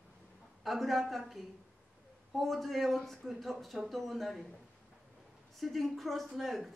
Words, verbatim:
あぐらかき、頬杖をつく初冬なり。Sitting cross-legged